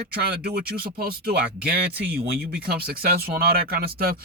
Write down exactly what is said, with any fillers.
trying to do what you're supposed to do, I guarantee you, when you become successful and all that kind of stuff,